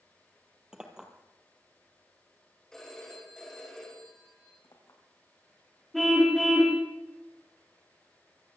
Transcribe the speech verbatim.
(no speech)